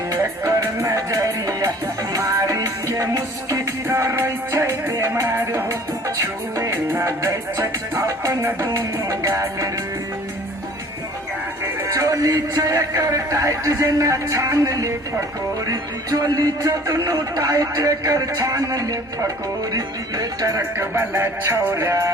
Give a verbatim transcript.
एकर नजरिया मारी के मुस्की करै छै बेमार हो छुए न दै छै अपन दुनु गाल चोली छै एकर टाइट जेना छान ले पकोड़ी चोली छै दुनु टाइट एकर छान ले पकोड़ी ट्रक वाला छौरा।